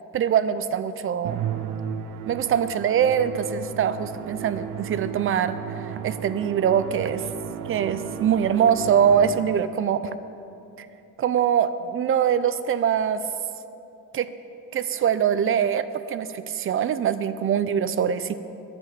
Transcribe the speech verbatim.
pero igual me gusta mucho, me gusta mucho leer, entonces estaba justo pensando en si retomar este libro que es, que es muy hermoso, es un libro como, como no de los temas que, que suelo leer, porque no es ficción, es más bien como un libro sobre sí